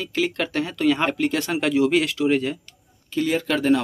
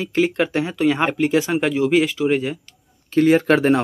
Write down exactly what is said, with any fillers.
click करते हैं तो यहाँ एप्लीकेशन का जो भी स्टोरेज है क्लियर कर देना